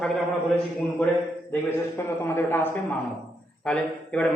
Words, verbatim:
থাকলে আমরা বলেছি গুণ করে দেখবে শেষ পর্যন্ত তোমাদের ওটা আসবে মানব। তাহলে এবারে